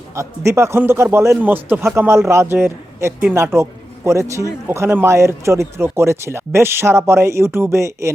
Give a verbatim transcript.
দীপা খন্দকার বলেন, মোস্তফা কামাল রাজের একটি নাটক করেছি, ওখানে মায়ের চরিত্র করেছিলাম, বেশ সাড়া পড়ে ইউটিউবে।